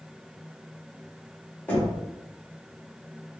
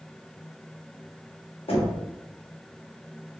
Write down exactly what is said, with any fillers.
(no speech)